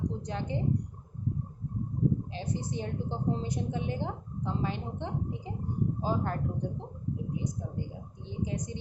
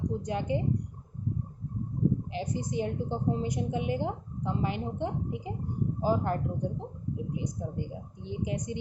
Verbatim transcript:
खुद जाके F E C L two का फॉर्मेशन कर लेगा कंबाइन होकर, ठीक है, और हाइड्रोजन को रिप्लेस कर देगा। तो ये कैसी